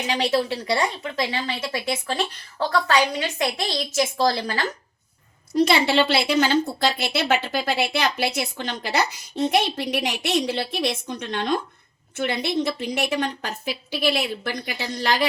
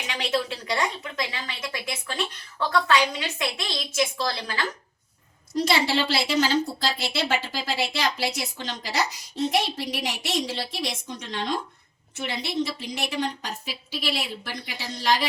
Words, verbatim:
పెన్నం అయితే ఉంటుంది కదా, ఇప్పుడు పెన్నం అయితే పెట్టేసుకొని ఒక ఫైవ్ మినిట్స్ అయితే హీట్ చేసుకోవాలి మనం. ఇంకా అంతలోపల అయితే మనం కుక్కర్కి అయితే బటర్ పేపర్ అయితే అప్లై చేసుకున్నాం కదా, ఇంకా ఈ పిండిని అయితే ఇందులోకి వేసుకుంటున్నాను. చూడండి ఇంకా పిండి అయితే మనకు పర్ఫెక్ట్గా లేదు, రిబ్బన్ కటన్ లాగా